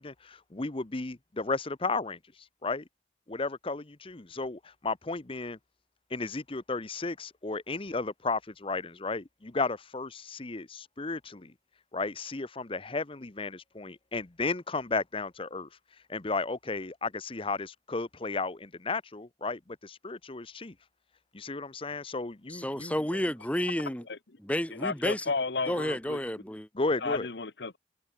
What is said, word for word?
we would be the rest of the Power Rangers, right? Whatever color you choose. So my point being, in Ezekiel thirty-six or any other prophet's writings, right, you got to first see it spiritually, right? See it from the heavenly vantage point and then come back down to earth and be like, okay, I can see how this could play out in the natural, right? But the spiritual is chief. You see what I'm saying? So you so you, so we agree and ba- we basically go ahead, go ahead, please. Go ahead, go ahead. I just want to cut